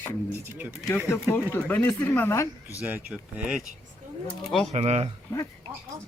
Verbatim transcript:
Şimdi köpek. Köfte korktu. Ben ısırma lan. Güzel köpek. Oh. Ana. Bak.